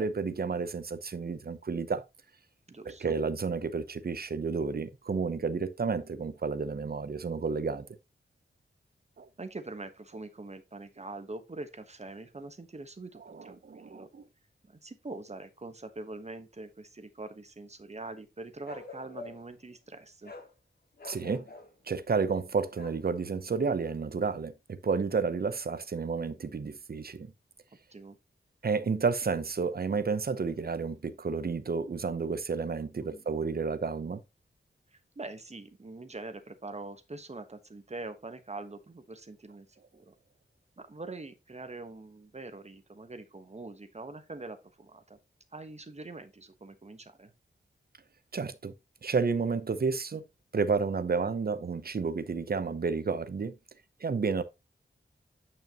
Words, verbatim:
per richiamare sensazioni di tranquillità, perché Giusto. la zona che percepisce gli odori comunica direttamente con quella delle memorie, sono collegate. Anche per me profumi come il pane caldo oppure il caffè mi fanno sentire subito più tranquillo. Ma si può usare consapevolmente questi ricordi sensoriali per ritrovare calma nei momenti di stress? Sì, cercare conforto nei ricordi sensoriali è naturale e può aiutare a rilassarsi nei momenti più difficili. Ottimo. E in tal senso, hai mai pensato di creare un piccolo rito usando questi elementi per favorire la calma? Beh, sì, in genere preparo spesso una tazza di tè o pane caldo proprio per sentirmi sicuro. Ma vorrei creare un vero rito, magari con musica o una candela profumata. Hai suggerimenti su come cominciare? Certo, scegli il momento fisso, prepara una bevanda o un cibo che ti richiama bei ricordi e abbina